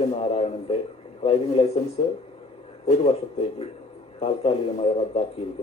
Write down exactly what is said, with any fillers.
നാരായണന്റെ driving licence ഒരു വർഷത്തേക്ക് താൽക്കാലികമായി റദ്ദാക്കിയിരിക്കുന്നു.